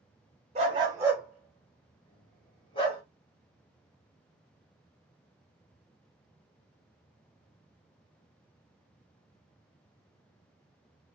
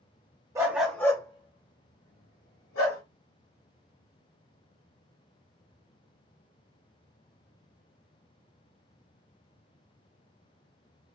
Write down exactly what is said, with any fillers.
(no speech)